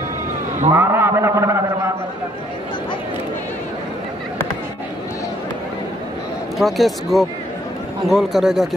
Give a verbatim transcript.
Marah apabila pemain Arema. Rakesh गोप गोल करेगा कि